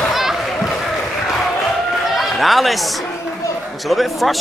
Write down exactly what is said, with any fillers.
And Alice looks a little bit frustrated.